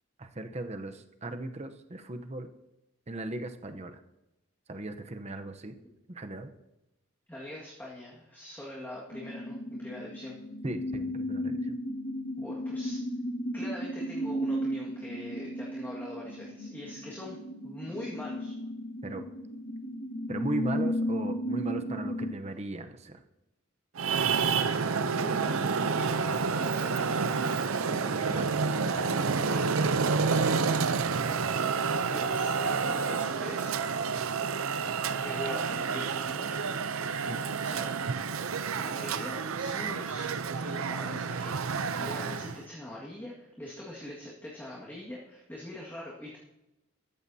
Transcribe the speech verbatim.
acerca de los árbitros de fútbol en la Liga Española. ¿Sabrías decirme algo así, en general? En la Liga de España, solo en la primera, ¿no? En primera división. Sí, sí, en primera división. Bueno, pues claramente tengo una opinión que ya tengo hablado varias veces, y es que son muy malos. Pero, pero muy malos o muy malos para lo que deberían ser. Los tres que veo en la Liga Española les miras y te echan amarilla, les tocas y le echa- te echan amarilla, les miras raro y